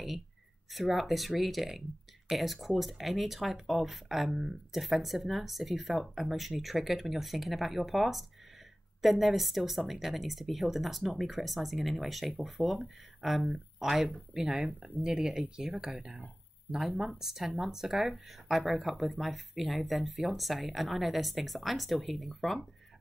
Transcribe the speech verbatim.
throughout this reading, it has caused any type of um, defensiveness, if you felt emotionally triggered when you're thinking about your past, then there is still something there that needs to be healed. And that's not me criticizing in any way, shape or form. Um, I, you know, nearly a year ago now, nine months, ten months ago, I broke up with my, you know, then fiance. And I know there's things that I'm still healing from.